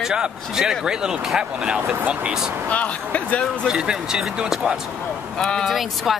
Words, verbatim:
Good job. She, she had a great little Catwoman outfit, one piece. Uh, that was like... she's, been, she's been doing squats. Uh, I've been doing squats.